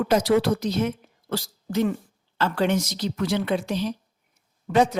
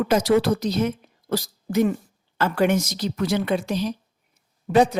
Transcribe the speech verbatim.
टूटा चौथ होती है, उस दिन आप गणेश जी की पूजन करते हैं, व्रत